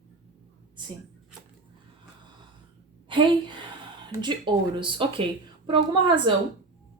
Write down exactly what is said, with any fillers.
Sim. Rei de ouros. Ok. Por alguma razão,